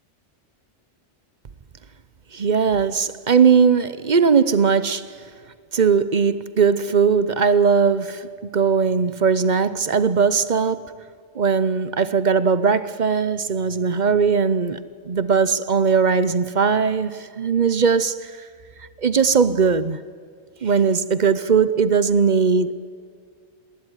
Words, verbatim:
Yes, I mean, you don't need too much to eat good food. I love going for snacks at the bus stop when I forgot about breakfast and I was in a hurry and the bus only arrives in five. And it's just, it's just so good when it's a good food. It doesn't need